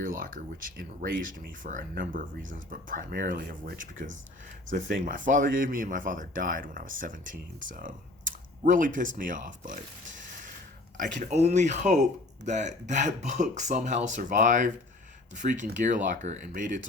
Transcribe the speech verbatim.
locker, which enraged me for a number of reasons, but primarily of which because it's a thing my father gave me, and my father died when I was seventeen, so really pissed me off. But I can only hope that that book somehow survived the freaking gear locker and made its